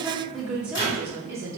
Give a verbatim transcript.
Good solution, isn't it?